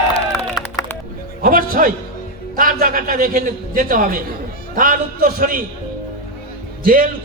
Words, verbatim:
অবশ্যই তার জায়গাটা রেখে যেতে হবে। তার উত্তরসূরি জেল